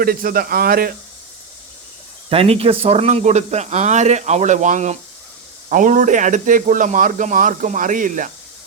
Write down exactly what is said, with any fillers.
പിടിച്ചത് ആര്? തനിക്ക് സ്വർണം കൊടുത്ത് ആര് അവളെ വാങ്ങും? അവളുടെ അടുത്തേക്കുള്ള മാർഗം ആർക്കും അറിയില്ല.